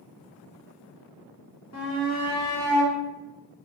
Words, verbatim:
(no speech)